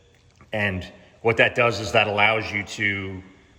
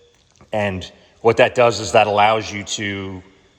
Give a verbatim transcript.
And what that does is that allows you to